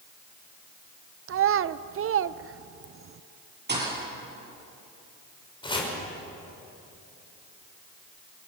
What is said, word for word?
I want a pig.